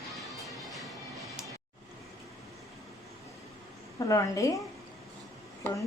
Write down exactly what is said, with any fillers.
hello అండి,